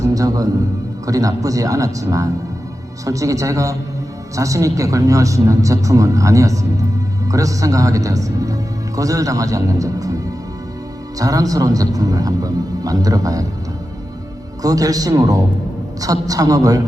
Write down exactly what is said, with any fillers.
성적은 그리 나쁘지 않았지만 솔직히 제가 자신있게 권유할 수 있는 제품은 아니었습니다. 그래서 생각하게 되었습니다. 거절당하지 않는 제품, 자랑스러운 제품을 한번 만들어 봐야겠다. 그 결심으로 첫 창업을